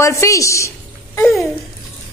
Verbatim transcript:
or fish.